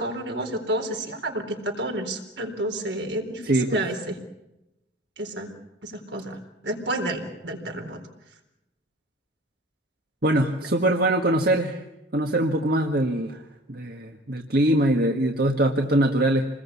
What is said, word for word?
agronegocios, todo se cierra porque está todo en el sur, entonces es Sí, difícil a pues. veces esa, esas cosas, después del, del terremoto. Bueno, súper bueno conocer, conocer un poco más del, de- del clima y de, y de todos estos aspectos naturales